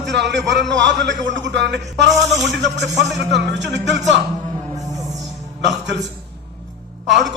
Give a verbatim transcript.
తినాలని వరన్నం ఆటలకి వండుకుంటానని పరవాన్నం వండినప్పుడే పండుగ విషయం నీకు తెలుసా? నాకు తెలుసు. ఆడుకో